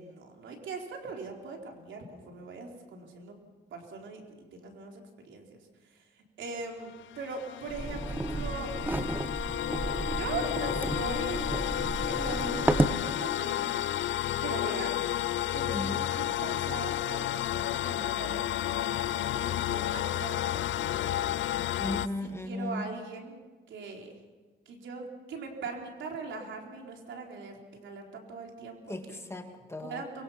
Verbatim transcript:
No, no, y que esto en realidad puede cambiar conforme vayas conociendo personas y, y tengas nuevas experiencias. Eh, pero, por ejemplo, yo ahorita estoy, quiero a alguien que, que yo, que me permita relajarme y no estar en, el, en alerta todo el tiempo. Exacto. Pueda